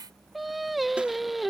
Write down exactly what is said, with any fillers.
(no speech)